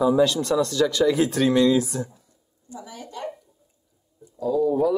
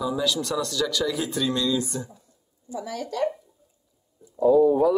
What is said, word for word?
Tamam ben şimdi sana sıcak çay getireyim en iyisi. Bana yeter. Oo vallahi